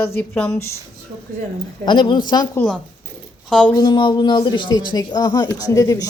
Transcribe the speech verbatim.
Biraz yıpranmış. Çok güzel ama. Anne bunu sen kullan. Havlunu mavlunu alır işte içine. Aha içinde de bir şey.